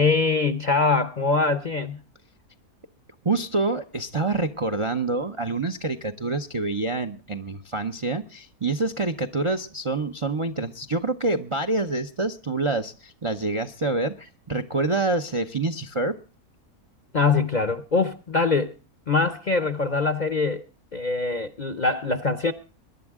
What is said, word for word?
Hey, chava, ¿cómo vas? Bien. Justo estaba recordando algunas caricaturas que veía en, en mi infancia y esas caricaturas son, son muy interesantes. Yo creo que varias de estas tú las, las llegaste a ver. ¿Recuerdas eh, Phineas y Ferb? Ah, sí, claro. Uf, dale. Más que recordar la serie, eh, la- las canciones.